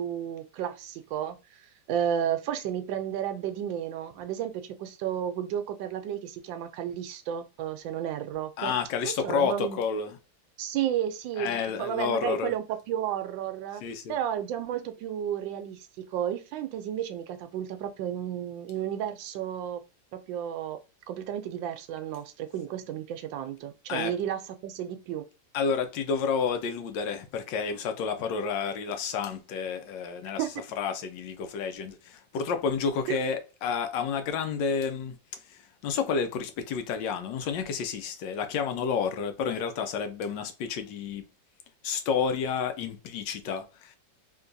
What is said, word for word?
più classico, uhm, forse mi prenderebbe di meno. Ad esempio c'è questo gioco per la Play che si chiama Callisto, uhm, se non erro, che Ah, Callisto forse non non Protocol. sì, sì, Eh, ma l vabbè magari quello è l'horror. un po' più horror, Sì, sì. però è già molto più realistico. Il fantasy invece mi catapulta proprio in un in un universo proprio completamente diverso dal nostro e quindi questo mi piace tanto, cioè mi Eh, rilassa forse di più. allora ti dovrò deludere perché hai usato la parola rilassante, eh, nella stessa frase di League of Legends. Purtroppo è un gioco che ha, ha una grande... mh, Non so qual è il corrispettivo italiano, non so neanche se esiste. La chiamano lore, però in realtà sarebbe una specie di storia implicita